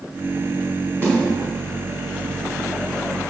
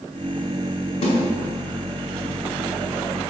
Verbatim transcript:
(no speech)